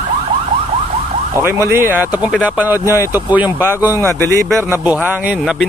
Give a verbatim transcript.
Okay, muli, ito pong pinapanood nyo, ito po yung bagong uh, deliver na buhangin na bin